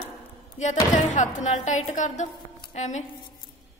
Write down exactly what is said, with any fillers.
या तो चाहे हाथ नाल टाइट कर दो एवें